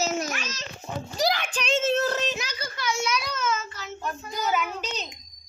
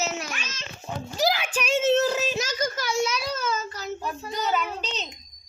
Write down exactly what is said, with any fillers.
వద్దురా చేయి నాకు కలర్ వద్దు రండి